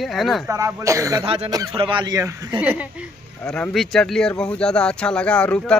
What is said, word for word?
है ना, बोले गधा जन्म छुड़वा लिया और हम भी चढ़ लिए और बहुत ज्यादा अच्छा लगा। और रूपतारा